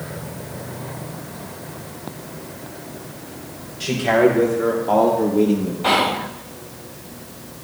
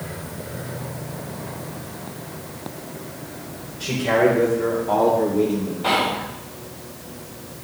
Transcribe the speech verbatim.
She carried with her all of her waiting moves.